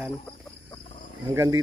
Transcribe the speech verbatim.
Hanggang dito.